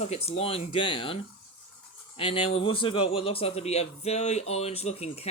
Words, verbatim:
It's lying down, and then we've also got what looks like to be a very orange looking cat.